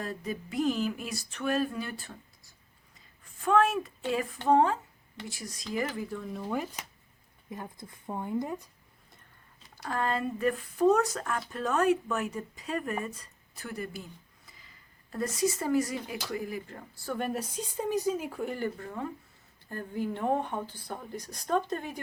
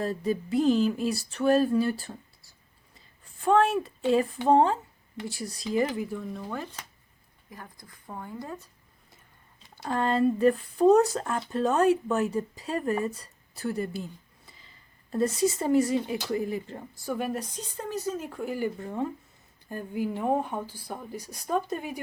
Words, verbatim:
uh, the beam is twelve newtons. Find F one, which is here, we don't know it, we have to find it, and the force applied by the pivot to the beam. And the system is in equilibrium. So when the system is in equilibrium, uh, we know how to solve this. Stop the video.